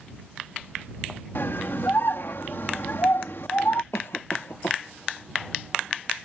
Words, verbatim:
(no speech)